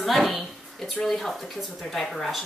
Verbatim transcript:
money, it's really helped the kids with their diaper rashes.